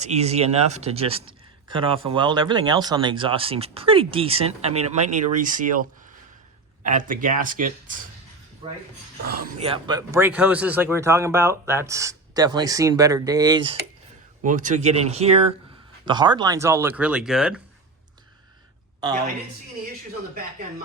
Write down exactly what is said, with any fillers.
It's easy enough to just cut off and weld. Everything else on the exhaust seems pretty decent. I mean, it might need a reseal at the gaskets. Right. Um, yeah, but brake hoses, like we were talking about, that's definitely seen better days. Once we get in here, the hard lines all look really good. Um, yeah, I didn't see any issues on the back end.